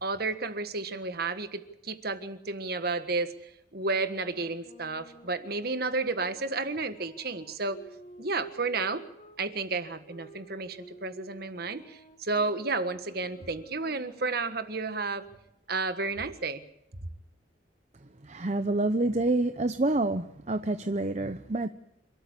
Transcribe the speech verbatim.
other conversation we have, you could keep talking to me about this web navigating stuff, but maybe in other devices, I don't know if they change. So, yeah, for now, I think I have enough information to process in my mind. So, yeah, once again, thank you. And for now, hope you have a very nice day. Have a lovely day as well. I'll catch you later. Bye.